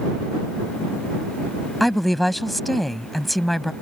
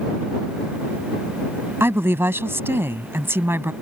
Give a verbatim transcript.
I believe I shall stay and see my brother.